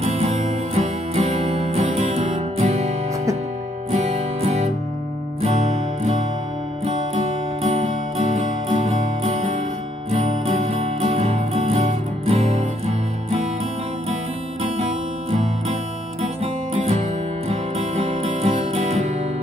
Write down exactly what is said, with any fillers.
(no speech)